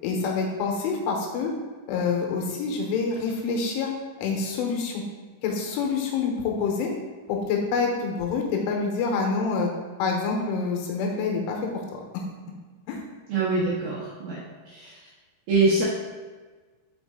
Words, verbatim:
Et ça va être pensif parce que, heu, aussi je vais réfléchir à une solution. Quelle solution lui proposer pour peut-être pas être brute et pas lui dire: «Ah non, heu, par exemple, heu, ce mec-là, il est pas fait pour toi». Ah oui, d'accord, ouais et ça